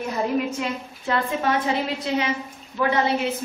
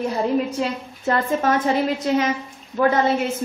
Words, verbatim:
ये हरी मिर्चें, चार से पांच हरी मिर्चें हैं, वो डालेंगे इसमें।